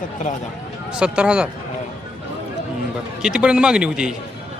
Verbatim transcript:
सत्तर हजार सत्तर हजार बरं. कितीपर्यंत मागणी होती याची?